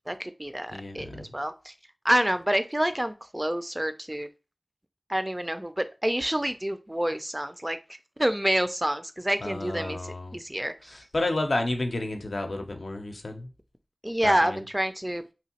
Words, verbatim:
That could be that it Yeah. as well. I don't know, but I feel like I'm closer to I don't even know who, but I usually do voice songs, like male songs, because I can do them easy Oh. easier. But I love that. And you've been getting into that a little bit more, you said? Yeah, I've Rapping been it. trying to.